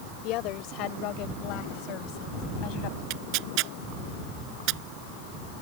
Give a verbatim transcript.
The others had rugged black surfaces, measured up